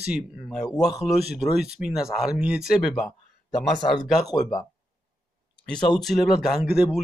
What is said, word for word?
უახლოესი დროის წმინდანს არ მიეწებება და მას არ გაყვება, ის აუცილებლად განგდებული